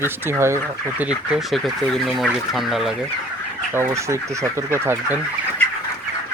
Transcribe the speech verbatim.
বৃষ্টি হয় অতিরিক্ত, সেক্ষেত্রেও কিন্তু মুরগির ঠান্ডা লাগে। তো অবশ্যই একটু সতর্ক থাকবেন।